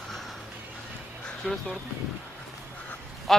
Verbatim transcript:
Şurası orada. Abi